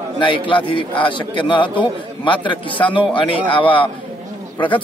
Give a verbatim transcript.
ના એકલાથી આ શક્ય ન હતું. માત્ર કિસાનો અને આવા પ્રગત